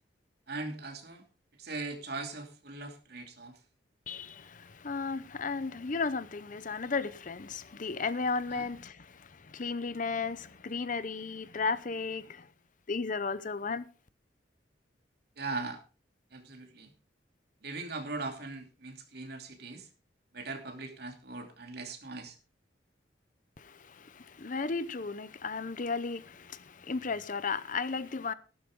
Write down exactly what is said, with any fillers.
And also, it's a choice of full of trades off. Um, and you know something, there's another difference. The environment, cleanliness, greenery, traffic, these are also one. Yeah, absolutely. Living abroad often means cleaner cities, better public transport, and less noise. Very true. Like I'm really impressed, or I, I like the one.